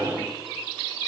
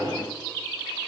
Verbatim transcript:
(no speech)